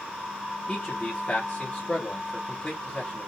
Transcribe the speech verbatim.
Each of these facts seems struggling for complete possession of